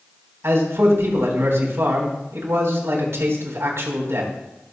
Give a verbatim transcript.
As for the people at Mersey Farm, it was like a taste of actual death.